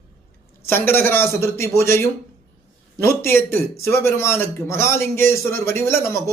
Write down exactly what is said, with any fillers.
சங்கடகரா சதுர்த்தி பூஜையும் நூற்றி எட்டு சிவபெருமானுக்கு மகாலிங்கேஸ்வரர் வடிவில் நம்ம